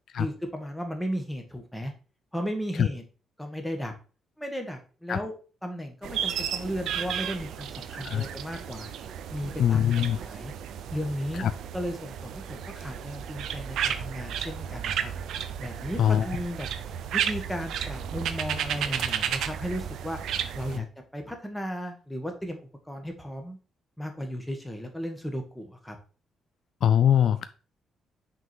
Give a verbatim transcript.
คครับ ือ คือประมาณว่ามันไม่มีเหตุถูกไหม? พอไม่มีเหครับ ตุก็ไม่ได้ดับ ไม่ได้ดับแลคร้ับ วตำแหน่งก็ไม่จำเป็นต้องเลื่อน เพราะว่าไม่ได้มีความสำคัญอะไรไปมากกว่า มีไปอืตามกฎหมม าย เรื่องนี้ครับ ก็เลยส่งผลให้ผมก็ขาดแรงจูงใจในการทำงานเช่นกันนะครับ แบบนี้อ๋อ พอจะมีแบบวิธีการปรับมุมมองอะไรใหม่ ๆ ไหมครับ? ให้รู้สึกว่าเราอยากจะไปพัฒนา หรือว่าเตรียมอุปกรณ์ให้พร้อมมากกว่าอยู่เฉย ๆ แล้วก็เล่น Sudoku อะครับ อ๋อ